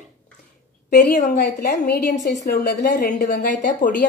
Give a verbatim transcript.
பெரிய வெங்காயத்துல மீடியம் சைஸ்ல உள்ளதுல ரெண்டு வெங்காயத்தை பொடியா